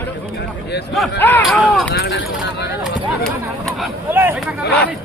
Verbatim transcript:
Yes,